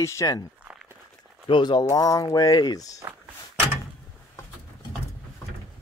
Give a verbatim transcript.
goes a long ways.